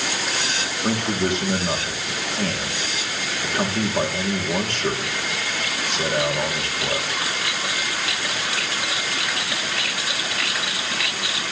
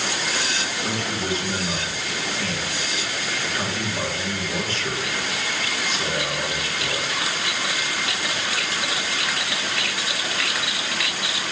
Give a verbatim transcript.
Unconditioned and nothing. And accompanied by only one shirt set out on his breast.